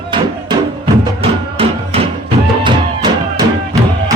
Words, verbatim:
(no speech)